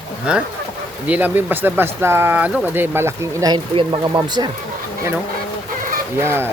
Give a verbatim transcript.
Ha? Hindi lang yung basta-basta ano, kasi malaking inahin po yan mga ma'am sir. Yan o. Yan.